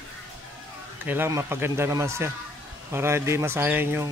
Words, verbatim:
Kailangan mapaganda naman siya para hindi masayang yung